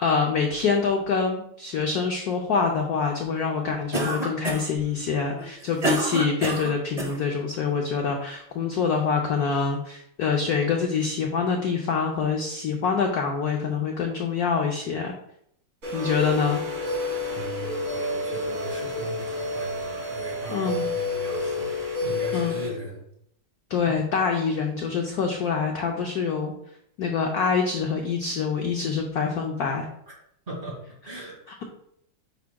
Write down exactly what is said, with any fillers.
呃，每天都跟学生说话的话，就会让我感觉会更开心一些，就比起面对的屏幕这种。所以我觉得工作的话，可能，呃，选一个自己喜欢的地方和喜欢的岗位可能会更重要一些，你觉得呢？呃，我觉得我是同意你的观点的，因为爸爸嗯。也表示你也是 E 嗯。人。对，大 E 人就是测出来，它不是有那个 I 值和 E 值，我 E 值是百分百。